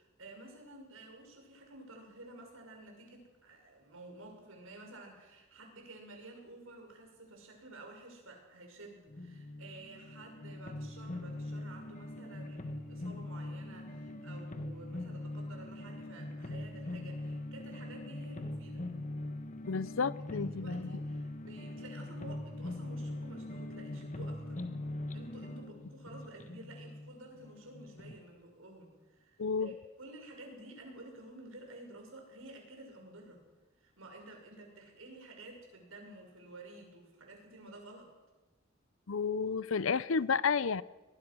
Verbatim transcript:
مثلا وشه في حاجه مترهله مثلا نتيجه موقف ما، مثلا حد كان مليان اوفر وخس فالشكل بقى وحش فهيشد. حد بعد الشر بعد الشر عنده مثلا اصابه معينه او مثلا لا قدر الله حاجه فهيعمل حاجه، كانت الحاجات دي هي المفيده. بالظبط. انت دلوقتي بتلاقي اصلا هو انتوا اصلا وشكم مشدود، تلاقي شدوا اكتر، انتوا انتوا خلاص بقى كبير، لا المفروض درجه ان وشهم مش باين من بقهم. كل الحاجات دي انا بقول لك اهو من غير اي دراسه هي اكيد هتبقى مضره. ما انت انت بتحقن لي حاجات في الدم وفي الوريد وفي حاجات كتير، ما ده غلط. وفي الاخر بقى يعني